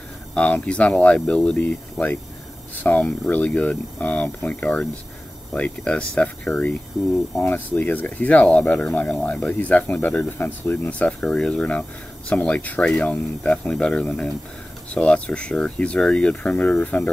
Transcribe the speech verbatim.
Um, he's not a liability like some really good um, point guards like uh, Steph Curry, who honestly has got, he's got a lot better, I'm not going to lie, but he's definitely better defensively than Steph Curry is right now. Someone like Trae Young, definitely better than him. So that's for sure. He's a very good perimeter defender.